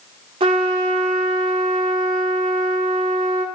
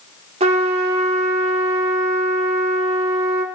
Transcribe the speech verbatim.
(no speech)